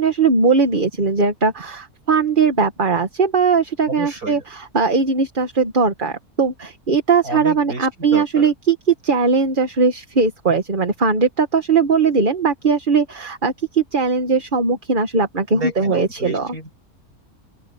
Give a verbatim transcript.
আসলে বলে দিয়েছিলেন যে একটা ফান্ডের ব্যাপার আছে বা সেটাকে আসলে অবশ্যই। আ এই জিনিসটা আসলে দরকার। তো এটা ছাড়া অনেক মানে বেশি আপনি দরকার। আসলে কি, কি চ্যালেঞ্জ আসলে ফেস করেছেন? মানে ফান্ডেরটা তো আসলে বলে দিলেন। বাকি আসলে আ কি, কি চ্যালেঞ্জের সম্মুখীন আসলে আপনাকে হতে দেখেন হয়েছিল? কৃষির